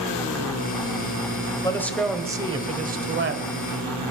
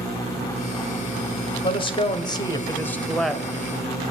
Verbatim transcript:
Let us go and see if it is to let.